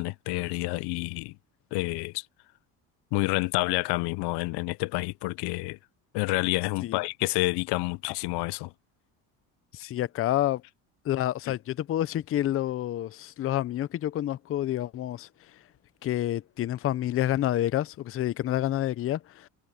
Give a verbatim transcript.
Hesperia y eh, muy rentable acá mismo en, en este país porque en realidad es un Sí, país que se dedica muchísimo a eso. sí, acá, la, o sea, yo te puedo decir que los, los amigos que yo conozco, digamos, que tienen familias ganaderas o que se dedican a la ganadería,